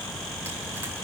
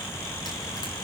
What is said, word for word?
(no speech)